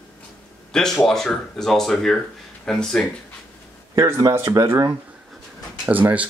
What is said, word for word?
Dishwasher is also here, and the sink. Here's the master bedroom. Has a nice